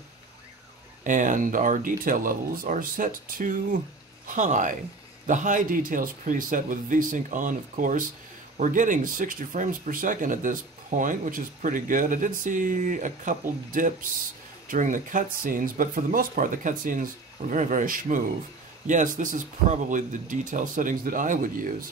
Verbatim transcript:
And our detail levels are set to high. The high details preset with VSync on, of course. We're getting sixty frames per second at this point, which is pretty good. I did see a couple dips during the cutscenes, but for the most part, the cutscenes were very, very smooth. Yes, this is probably the detail settings that I would use.